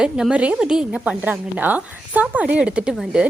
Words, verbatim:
நம்ம ரேவதி என்ன பண்ணுறாங்கன்னா சாப்பாடு எடுத்துகிட்டு வந்து